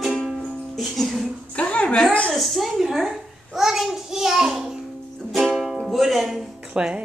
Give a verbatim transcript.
Go ahead, Rex. You're the singer. Wooden clay. Wooden clay.